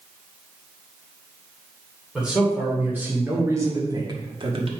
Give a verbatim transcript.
But so far we have seen no reason to think that the